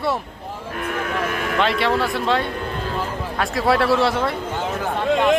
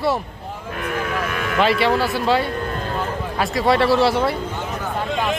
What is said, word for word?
ভাই কেমন আছেন ভাই? আজকে কয়টা গরু আছে ভাই?